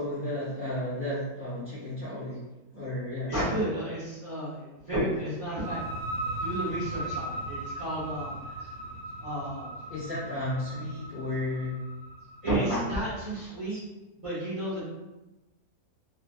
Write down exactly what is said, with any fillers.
that uh, that um, chicken chowder or yeah. It's good. Uh, it's uh very good. As a matter of fact, do the research on it. It's called um uh Is that um sweet or it's not too sweet, but you know the